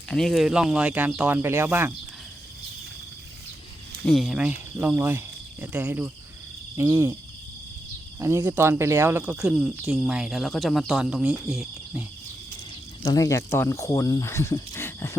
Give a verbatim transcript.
อันนี้คือร่องรอยการตอนไปแล้วบ้างนี่เห็นไหมร่องรอยเดี๋ยวแต่ให้ดูนี่อันนี้คือตอนไปแล้วแล้วก็ขึ้นกิ่งใหม่แล้วเราก็จะมาตอนตรงนี้อีกนี่ตอนแรกอยากตอนโคน